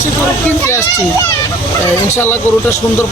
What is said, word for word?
গরু কিনতে আসছি, ইনশাল্লাহ গরুটা সুন্দর